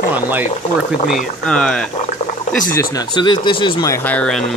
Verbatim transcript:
Come on, light, work with me. Uh, this is just nuts. So this this is my higher end